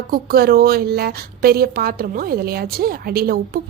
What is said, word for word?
குக்கரோ இல்லை பெரிய பாத்திரமோ எதுலையாச்சும் அடியில் உப்பு